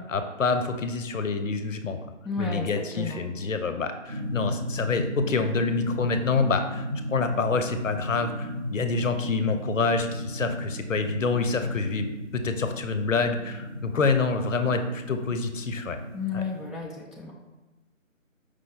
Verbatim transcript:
à pas me focaliser sur les, les jugements, quoi. Le Ouais, négatif et exactement. me dire, euh, bah non, ça, ça va être ok, on me donne le micro maintenant, bah je prends la parole, c'est pas grave. Il y a des gens qui m'encouragent, qui savent que c'est pas évident, ils savent que je vais peut-être sortir une blague. Donc ouais, non, vraiment être plutôt positif, ouais. Ouais, Ouais. voilà, exactement.